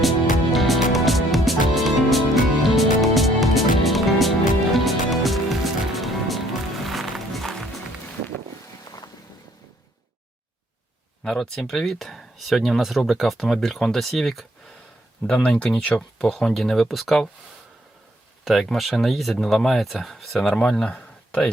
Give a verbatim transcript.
Народ, всім привіт! Сьогодні в нас рубрика автомобіль Honda Civic. Давненько нічого по Honda не випускав. Так як машина їздить, не ламається, все нормально. Та й